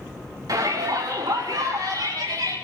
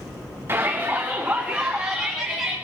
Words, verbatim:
(no speech)